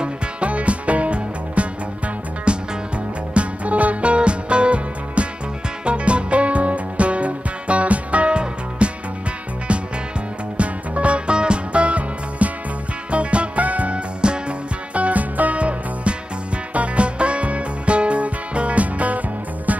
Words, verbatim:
(no speech)